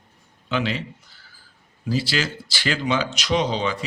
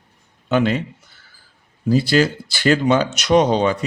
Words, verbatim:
અને નીચે છેદમાં છ હોવાથી